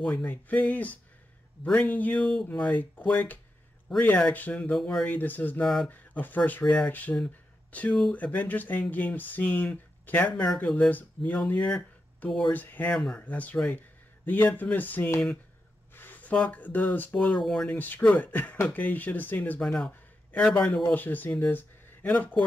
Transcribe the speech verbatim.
boy Nightface, bringing you my quick reaction. Don't worry, this is not a first reaction to Avengers Endgame scene. Captain America lifts Mjolnir, Thor's hammer. That's right, the infamous scene. Fuck the spoiler warning, screw it. Okay, you should have seen this by now. Everybody in the world should have seen this. And of course,